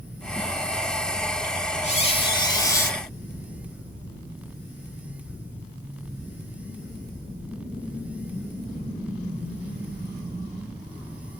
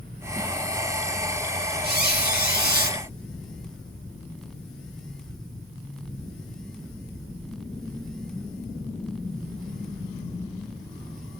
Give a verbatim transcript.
(no speech)